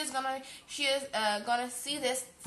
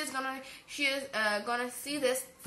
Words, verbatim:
is gonna she is uh, gonna see this